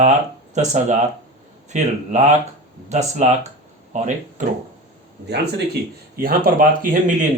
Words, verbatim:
हजार, दस हजार, फिर लाख, दस लाख और एक करोड़। ध्यान से देखिए, यहाँ पर बात की है मिलियन